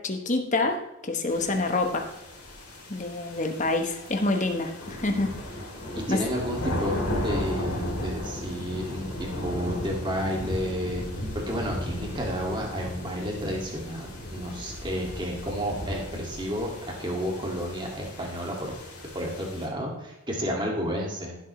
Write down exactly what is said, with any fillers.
chiquita que se usa en la ropa de, del país. Es muy linda. ¿Y tienen algún tipo de, de decir, tipo de baile? Porque bueno, aquí en Nicaragua hay un baile tradicional, no sé, que es como expresivo a que hubo colonia española por, por estos lados, que se llama el bubense.